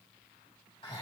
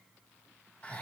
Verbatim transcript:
(no speech)